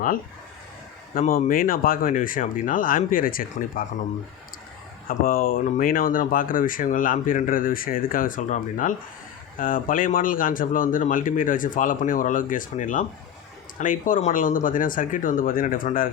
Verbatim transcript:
ஆனால் நம்ம மெயினாக பார்க்க வேண்டிய விஷயம் அப்படின்னா ஆம்பியரை செக் பண்ணி பார்க்கணும். அப்போ நம்ம மெயினாக வந்து நம்ம பார்க்குற விஷயங்கள் ஆம்பியர்ன்றது விஷயம் எதுக்காக சொல்கிறோம் அப்படின்னா, பழைய மாடல் கான்செப்ட்டில் வந்து நம்ம மல்டிமீட்டர் வச்சு ஃபாலோ பண்ணி ஓரளவுக்கு கெஸ் பண்ணிடலாம். ஆனால் இப்போ ஒரு மாடல் வந்து பார்த்திங்கன்னா சர்க்யூட் வந்து பார்த்திங்கன்னா டிஃப்ரெண்ட்டாக இருக்குது.